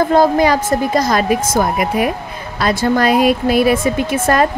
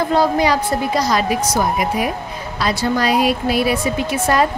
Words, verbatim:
Vlog में आप सभी का हार्दिक स्वागत है। आज हम आए हैं एक नई रेसिपी के साथ।